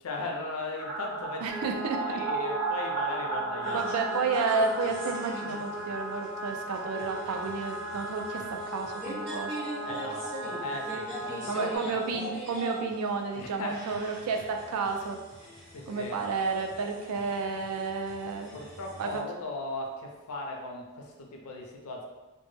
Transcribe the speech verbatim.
Cioè, intanto mettiamo e poi magari guarda. Vabbè, poi è, poi è prima di giunta di aver pescato in realtà, quindi non te l'ho chiesto a caso. Come, come, opin come opinione, diciamo, non te l'ho chiesto a caso, come parere, perché purtroppo hai fatto... ho avuto a che fare con questo tipo di situazione.